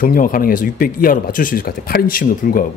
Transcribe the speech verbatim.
경량화 가능해서 육백 이하로 맞출 수 있을 것 같아요. 팔 인치임에도 불구하고.